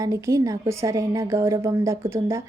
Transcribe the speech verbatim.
దానికి నాకు సరైన గౌరవం దక్కుతుందా?